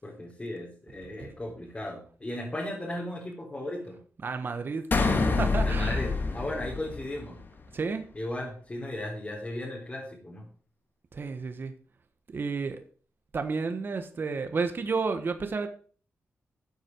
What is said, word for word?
Porque sí, es, es complicado. ¿Y en España tenés algún equipo favorito? Ah, el Madrid. El Madrid. Ah, bueno, ahí coincidimos. ¿Sí? Igual, sí, no, ya, ya se viene el clásico, ¿no? Sí, sí, sí. Y también, este... Pues es que yo, yo empecé a